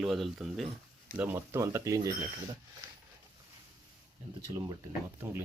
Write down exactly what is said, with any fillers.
వదులుతుంది. ఇదా మొత్తం అంతా క్లీన్ చేసినట్టు కదా, ఎంత చిలుము పట్టింది మొత్తం క్లీన్.